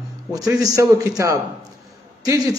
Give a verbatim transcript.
وتريد تسوي كتاب، تيجي